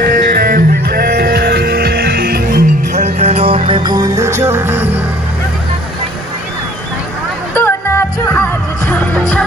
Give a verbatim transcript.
धड़कनों पे बूंद जो गिरी तो नाचो आज छम छम।